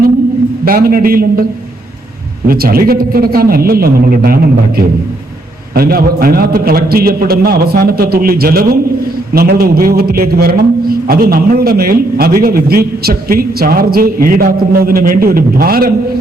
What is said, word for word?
ഡാമിനടിയിലുണ്ട്. ഇത് ചളി കെട്ടിക്കിടക്കാനല്ലല്ലോ നമ്മൾ ഡാം ഉണ്ടാക്കിയത്. അതിന്റെ അതിനകത്ത് കളക്ട് ചെയ്യപ്പെടുന്ന അവസാനത്തെ തുള്ളി ജലവും നമ്മളുടെ ഉപയോഗത്തിലേക്ക് വരണം. അത് നമ്മളുടെ മേൽ അധിക വിദ്യുത് ശക്തി ചാർജ് ഈടാക്കുന്നതിന് വേണ്ടി ഒരു ഭാരം